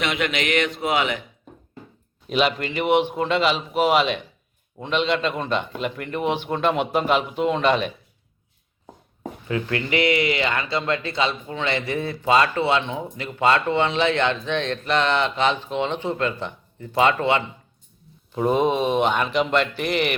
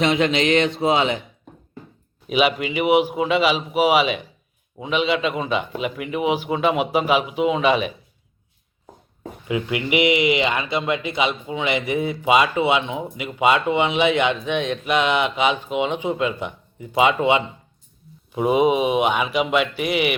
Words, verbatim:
కొంచెం నెయ్యి వేసుకోవాలి. ఇలా పిండి పోసుకుంటా కలుపుకోవాలి, ఉండలు కట్టకుండా ఇలా పిండి పోసుకుంటా మొత్తం కలుపుతూ ఉండాలి. ఇప్పుడు పిండి ఆనకం బట్టి కలుపుకుండా అయింది. Part one. నీకు పార్ట్ వన్లో ఎట్లా కాల్చుకోవాలో చూపెడతా. ఇది పార్ట్ వన్. ఇప్పుడు ఆనకం బట్టి